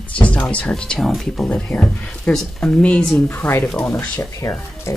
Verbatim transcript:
It's just always hard to tell when people live here. There's amazing pride of ownership here.